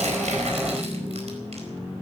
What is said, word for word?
(no speech)